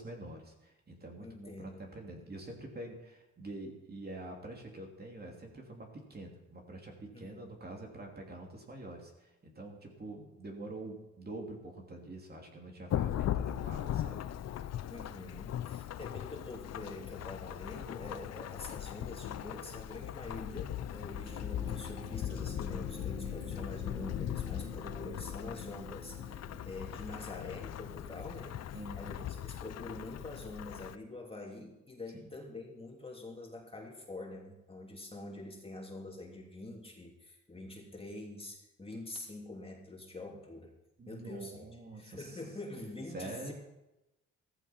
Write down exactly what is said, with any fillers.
menores. Então é muito bom para estar aprendendo. E eu sempre peguei, e a prancha que eu tenho é sempre foi uma pequena. Uma prancha pequena, no caso, é para pegar ondas maiores. Então, tipo, demorou o dobro por conta disso. Acho que eu não tinha ferramenta adequada, sabe? É bem que eu tô que eu tava lendo, é, essas ondas gigantes, a grande maioria, né, de alguns surfistas, assim, né, os grandes profissionais do mundo, eles procuram, são as ondas é, de Nazaré, em Portugal, né? Eles, eles procuram muito as ondas ali do Havaí e daí também muito as ondas da Califórnia, onde são onde eles têm as ondas aí de vinte, vinte e três, vinte e cinco metros de altura. Meu Deus, gente. vinte e cinco